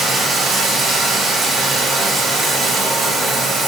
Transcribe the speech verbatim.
(no speech)